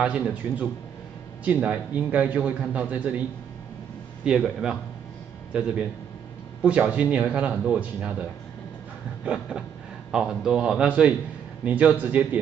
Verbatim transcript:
发现的群组进来，应该就会看到在这里第二个有没有？在这边，不小心你也会看到很多我其他的，好很多哈、哦，那所以你就直接点。